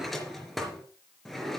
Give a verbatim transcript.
(no speech)